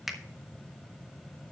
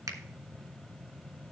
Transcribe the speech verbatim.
(no speech)